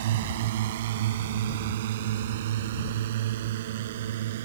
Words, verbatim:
(no speech)